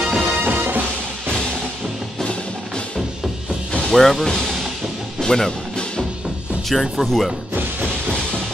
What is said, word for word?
Wherever, whenever, cheering for whoever.